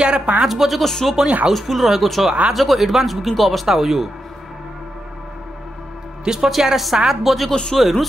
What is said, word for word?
यार पाँच बजेको सो पनि हाउसफुल रहेको छ। आजको एडभान्स बुकिङको अवस्था हो यो। त्यसपछि आएर सात बजेको सो हेर्नु